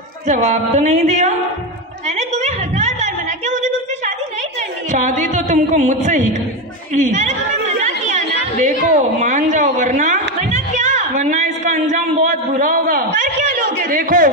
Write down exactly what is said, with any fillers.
जवाब तो नहीं दिया। मैंने तुम्हें हजार बार मना किया, मुझे तुमसे शादी नहीं करनी है। शादी तो तुमको मुझसे ही करनी। मैंने तुम्हें मना किया ना। देखो मान जाओ, वरना वरना क्या? वरना इसका अंजाम बहुत बुरा होगा। पर क्या लोगे? देखो